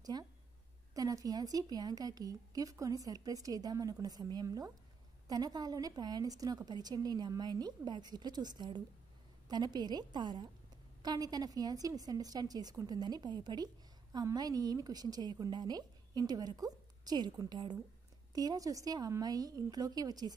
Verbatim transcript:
తన fiancée ప్రియాంకకి gift కొని surprise చేద్దామనుకున్న సమయంలో తన కారులోనే ప్రయాణిస్తున్న ఒక పరిచయం లేని అమ్మాయిని బ్యాక్ సీట్లో చూస్తాడు. తన పేరే తారా. కానీ తన ఫియాన్సీ మిస్అండర్స్టాండ్ చేసుకుంటుందని భయపడి ఆ అమ్మాయిని ఏమి క్వశ్చన్ చేయకుండానే ఇంటి వరకు చేరుకుంటాడు. తీరా చూస్తే ఆ అమ్మాయి ఇంట్లోకి వచ్చేసి